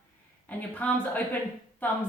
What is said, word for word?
And your palms are open, thumbs